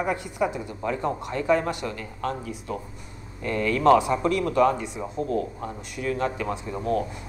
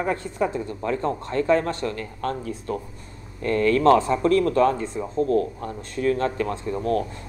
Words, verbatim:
がきつかったけどバリカンを買い替えましたよね、アンディスと。えー、今はサプリームとアンディスがほぼあの主流になってますけども、